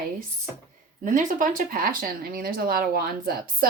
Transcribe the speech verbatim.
And then there's a bunch of passion. I mean, there's a lot of wands up. So